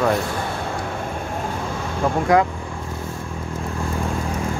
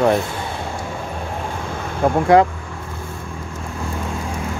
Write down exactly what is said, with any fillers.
ขอบคุณครับ